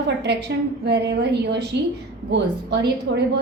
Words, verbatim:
of attraction wherever he or she goes, और ये थोड़े बहुत